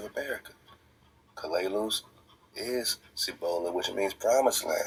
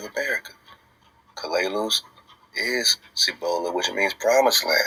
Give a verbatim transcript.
America. Kalalus is Cibola, which means promised land.